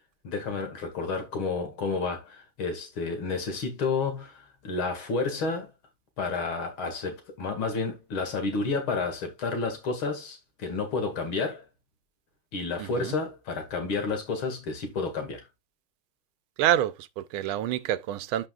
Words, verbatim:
Déjame recordar cómo, cómo va. Este, necesito la fuerza para aceptar, más bien la sabiduría para aceptar las cosas que no puedo cambiar y la Ujú. fuerza para cambiar las cosas que sí puedo cambiar. Claro, pues porque la única constante